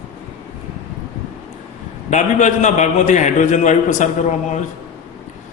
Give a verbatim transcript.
ડાબી બાજુના ભાગમાંથી હાઇડ્રોજન વાયુ પસાર કરવામાં આવે છે.